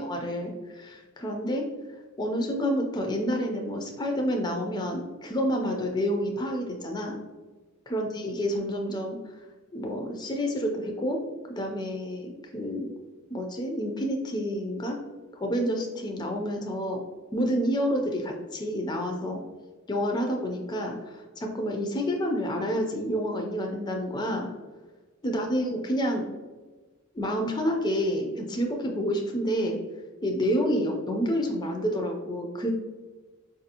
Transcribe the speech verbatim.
영화를. 그런데 어느 순간부터 옛날에는 뭐 스파이더맨 나오면 그것만 봐도 내용이 파악이 됐잖아. 그런데 이게 점점점 뭐 시리즈로도 되고 그다음에 그 뭐지 인피니티인가 어벤져스 팀 나오면서 모든 히어로들이 같이 나와서 영화를 하다 보니까 자꾸만 이 세계관을 알아야지 이 영화가 이해가 된다는 거야. 근데 나는 그냥 마음 편하게 그냥 즐겁게 보고 싶은데 이 내용이 연- 연결이 정말 안 되더라고. 그